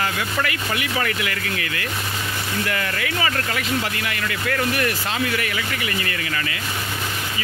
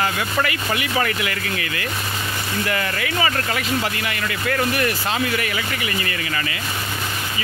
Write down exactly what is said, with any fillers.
வெப்படை பள்ளிப்பாளையத்தில் இருக்குங்க. இது இந்த ரெயின் வாட்டர் கலெக்ஷன் பார்த்தீங்கன்னா என்னுடைய பேர் வந்து சாமிதுரை, எலக்ட்ரிக்கல் இன்ஜினியருங்க நான்.